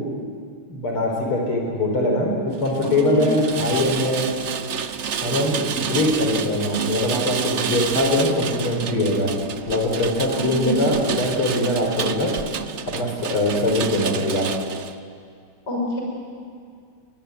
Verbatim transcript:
बनारसी करके एक होटल है मैम, कंफर्टेबल है, हाई एंड है मैम, ग्रेट करेगा मैम। अगर आप देखना जो है कंफर्टेबल होगा, मतलब ब्रेकफास्ट रूम देगा, लंच और डिनर आपको अपना सर्विस देना होगा।